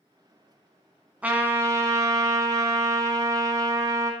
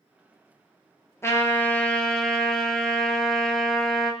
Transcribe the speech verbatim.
(no speech)